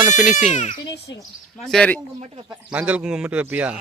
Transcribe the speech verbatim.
Finishing finishing சரி மஞ்சள் குங்குமம் மட்டும் வைப்பியா?